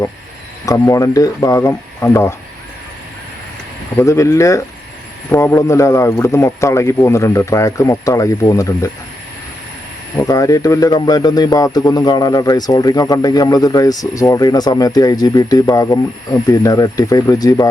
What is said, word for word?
Component ഭാഗം ഉണ്ടോ. അപ്പോൾ ഇത് വലിയ പ്രോബ്ലം ഒന്നുമില്ല. അതാ ഇവിടുന്ന് മൊത്തം ഇളകി പോകുന്നിട്ടുണ്ട്, ട്രാക്ക് മൊത്തം ഇളകി പോകുന്നിട്ടുണ്ട്. അപ്പോൾ കാര്യമായിട്ട് വലിയ കംപ്ലൈൻ്റ് ഒന്നും ഈ ഭാഗത്തേക്കൊന്നും കാണാനില്ല. ഡ്രൈ സോൾഡറിങ് ഒക്കെ ഉണ്ടെങ്കിൽ നമ്മളിത് ഡ്രൈ സോൾഡർ ചെയ്യുന്ന സമയത്ത് ഐ ജി ബി ടി ഭാഗം പിന്നെ റെക്ടിഫൈ ബ്രിഡ്ജ്